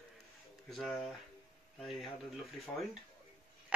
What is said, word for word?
because uh, they had a lovely find.